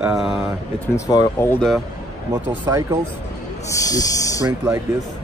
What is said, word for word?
Uh, it means for older motorcycles, it's print like this.